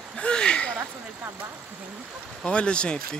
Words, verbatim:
Coração dele tá batendo. Olha, gente.